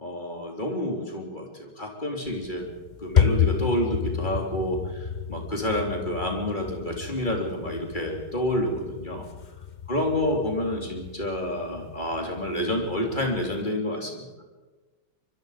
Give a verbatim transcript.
어 너무 좋은 것 같아요. 가끔씩 이제 그 멜로디가 떠오르기도 하고 막 그 사람의 그 안무라든가 춤이라든가 막 이렇게 떠오르거든요. 그런 거 보면은 진짜 아 정말 레전 올타임 레전드인 것 같습니다.